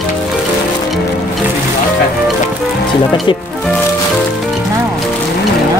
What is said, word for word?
สี่ร้อยแปดสิบสี่ร้อยแปดสิบน่า